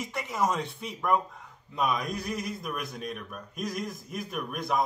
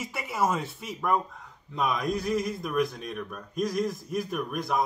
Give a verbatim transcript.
He's thinking on his feet, bro. Nah, he's he's the Resonator, bro. He's he's he's the Rizal.